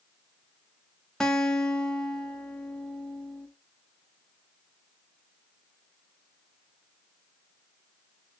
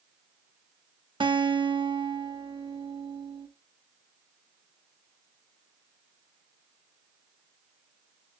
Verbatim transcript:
(no speech)